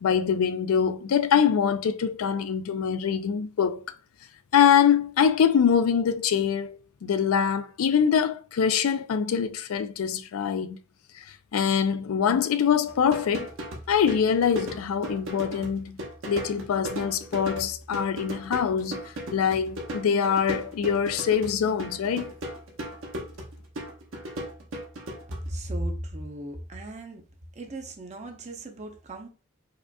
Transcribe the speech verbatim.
by the window that I wanted to turn into my reading book. And I kept moving the chair, the lamp, even the cushion until it felt just right. And once it was perfect, I realized how important little personal spots are in a house, like they are your safe zones, right? So true. And it is not just about comfort.